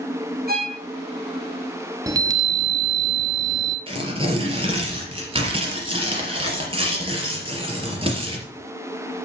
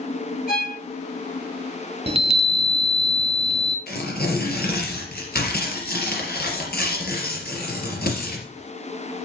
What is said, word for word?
(no speech)